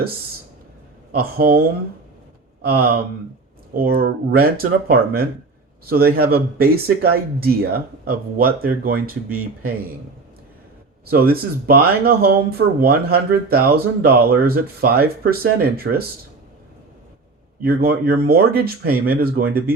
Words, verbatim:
a home um, or rent an apartment so they have a basic idea of what they're going to be paying. So this is buying a home for one hundred thousand dollars at five percent interest. Your, your mortgage payment is going to be